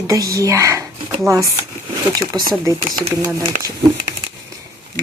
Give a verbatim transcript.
Дає клас. Хочу посадити собі на дачі.